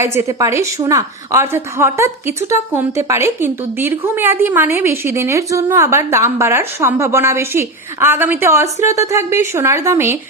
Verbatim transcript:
যেতে পারে সোনা, অর্থাৎ হঠাৎ কিছুটা কমতে পারে কিন্তু দীর্ঘমেয়াদী মানে বেশি দিনের জন্য আবার দাম বাড়ার সম্ভাবনা বেশি। আগামীতে অস্থিরতা থাকবে সোনার দামে।